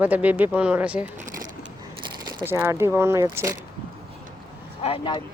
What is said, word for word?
બધા બે બે પાઉન્ડ વાળા છે, પછી અઢી પાઉન્ડનો એક છે.